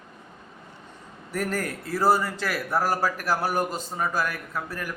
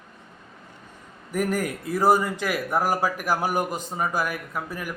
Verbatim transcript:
దీన్ని ఈ రోజు నుంచే ధరల పట్టిక అమల్లోకి వస్తున్నట్టు అనేక కంపెనీలు